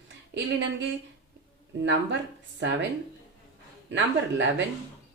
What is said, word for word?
ಇಲ್ಲಿ ನನಗೆ number seven, number eleven,